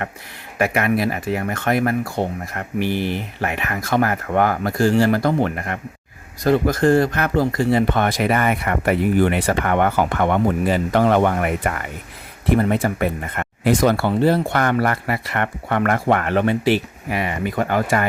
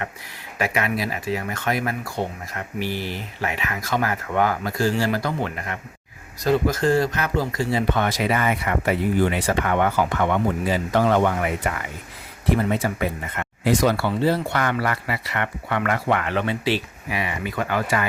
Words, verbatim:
แต่การเงินอาจจะยังไม่ค่อยมั่นคงนะครับมีหลายทางเข้ามาแต่ว่ามันคือเงินมันต้องหมุนนะครับสรุปก็คือภาพรวมคือเงินพอใช้ได้ครับแต่ยังอยู่ในสภาวะของภาวะหมุนเงินต้องระวังรายจ่ายที่มันไม่จำเป็นนะครับในส่วนของเรื่องความรักนะครับความรักหวานโรแมนติกอ่ามีคนเอาใจ